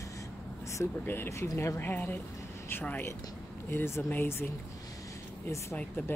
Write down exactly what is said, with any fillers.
Super good. If you've never had it, try it. It is amazing. It's like the best.